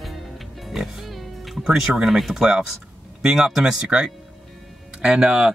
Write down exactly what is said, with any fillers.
if. I'm pretty sure we're gonna make the playoffs. Being optimistic, right? And uh,